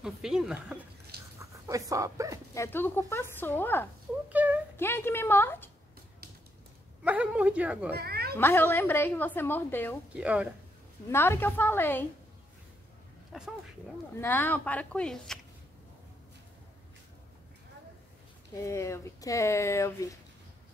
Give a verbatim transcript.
No fim, nada. Foi só a pele. É tudo culpa sua. O quê? Quem é que me morde? Mas eu mordi agora. Mas eu lembrei que você mordeu. Que hora? Na hora que eu falei. É só um cheiro. Não, para com isso. Kelvin, Kelvin.